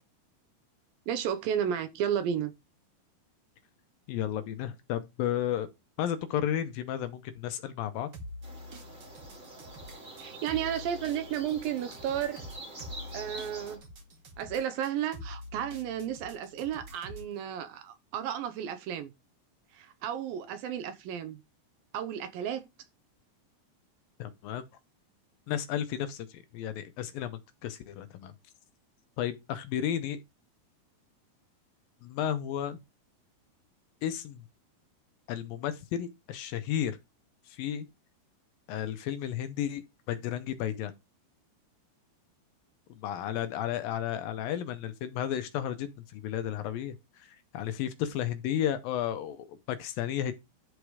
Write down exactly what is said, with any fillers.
ماشي، اوكي، انا معاك، يلا بينا. يلا بينا. طب آه، ماذا تقررين، في ماذا ممكن نسأل مع بعض؟ يعني انا شايفة ان احنا ممكن نختار آه، اسئلة سهلة. تعال ن- نسأل اسئلة عن آه، آرائنا في الافلام، او اسامي الافلام، او الاكلات. تمام. نسأل في نفس في يعني أسئلة مت- كثيرة. تمام. طيب أخبريني، ما هو اسم الممثل الشهير في الفيلم الهندي بجرانجي بايجان؟ مع- على على على على علم أن الفيلم هذا اشتهر جدا في البلاد العربية. يعني في طفلة هندية آه، باكستانية